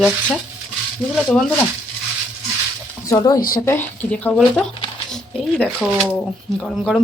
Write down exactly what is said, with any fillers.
যাচ্ছে, বুঝলে তো বন্ধুরা। চলো এর সাথে কী দিয়ে খাবো বলো তো, এই দেখো গরম গরম